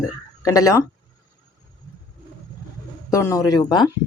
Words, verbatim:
കണ്ടല്ലോ തൊണ്ണൂറ് രൂപ.